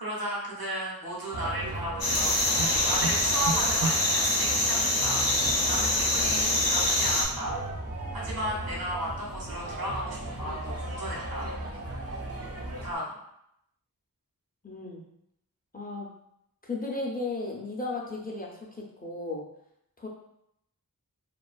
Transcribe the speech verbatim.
그러자 그들은 모두 나를 바라보며 나를 추앙하는 말씀을 시작했다. 나는 기분이 나쁘지 않았다. 하지만 내가 왔던 곳으로 돌아가고 싶은 마음도 공존했다. 다음. 음, 어, 그들에게 리더가 되기를 약속했고, 더